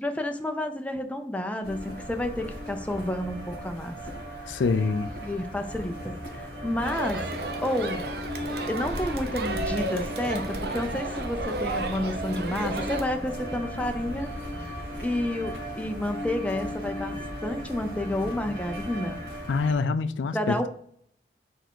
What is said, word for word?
preferência uma vasilha arredondada, assim, porque você vai ter que ficar sovando um pouco a massa. Sim. E facilita. Mas, ou, oh, não tem muita medida certa, porque eu não sei se você tem alguma noção de massa, você vai acrescentando farinha e, e manteiga, essa vai bastante manteiga ou margarina. Ah, ela realmente tem um aspecto. Pra dar o